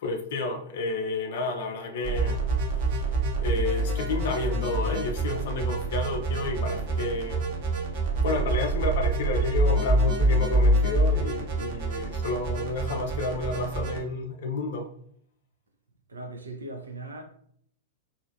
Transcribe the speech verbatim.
Pues tío, eh, nada, la verdad que eh, es que pinta bien todo, ¿eh? Yo estoy bastante confiado, tío, y parece que... Bueno, en realidad siempre ha parecido, yo llevo mucho tiempo convencido y, y solo no deja más que darme la razón el, el mundo. Claro que sí, tío, al final